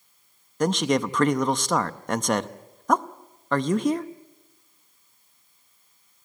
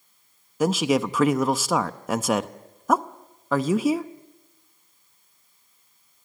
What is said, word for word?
Then she gave a pretty little start and said, "Oh, are you here?"